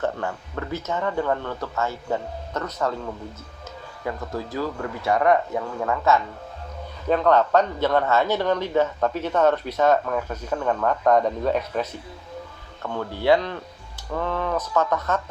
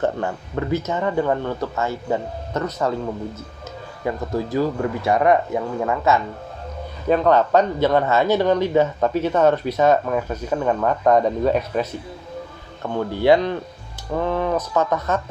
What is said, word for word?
Keenam, berbicara dengan menutup aib dan terus saling memuji. Yang ketujuh, berbicara yang menyenangkan. Yang kedelapan, jangan hanya dengan lidah, tapi kita harus bisa mengekspresikan dengan mata dan juga ekspresi. Kemudian hmm, sepatah kata